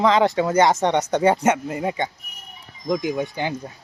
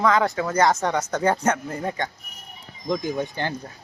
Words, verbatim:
महाराष्ट्रामध्ये असा रस्ता भेटणार नाही ना का, गोटी बस स्टँडचा.